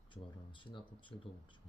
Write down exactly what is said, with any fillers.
먹지 마라. 씨나 껍질도 먹지 마.